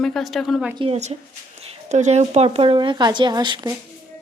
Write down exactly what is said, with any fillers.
আমার কাজটা এখনো বাকি আছে। তো যাই হোক পরপর ওরা কাজে আসবে।